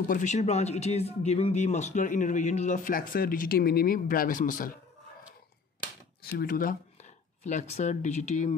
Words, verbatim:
Superficial branch, it is giving the muscular innervation to the flexor digiti minimi brevis muscle. This will be to the flexor digiti